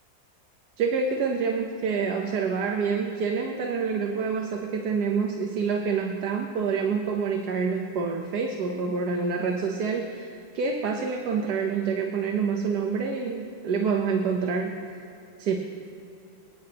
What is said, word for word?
Yo creo que tendríamos que observar bien quiénes están en el grupo de WhatsApp que tenemos y si los que no están, podríamos comunicarles por Facebook o por alguna red social, que es fácil encontrarlos, ya que poner nomás su nombre y le podemos encontrar. Sí.